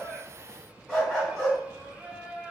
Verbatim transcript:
(no speech)